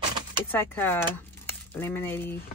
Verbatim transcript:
it's like a lemonade